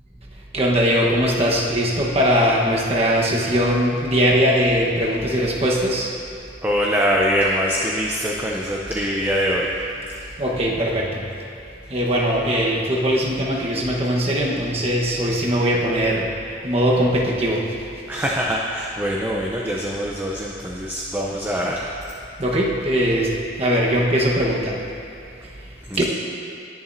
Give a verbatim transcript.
¿Qué onda, Diego? ¿Cómo estás? ¿Listo para nuestra sesión diaria de preguntas y respuestas? Hola, Javier, más que listo con esa trivia de hoy. Ok, perfecto. Eh, bueno, el fútbol es un tema que yo sí me tomo en serio, entonces hoy sí me voy a poner modo competitivo. Bueno, bueno, ya somos dos, entonces vamos a dar. Ok, eh, a ver, yo empiezo a preguntar. ¿Qué,